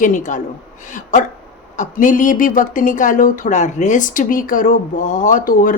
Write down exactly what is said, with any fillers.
के निकालो और अपने लिए भी वक्त निकालो, थोड़ा रेस्ट भी करो। बहुत ओवर